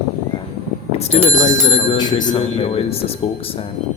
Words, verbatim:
And it's still advised that a girl regularly oils the spokes and